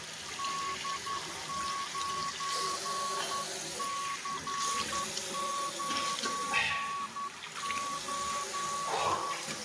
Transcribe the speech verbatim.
(no speech)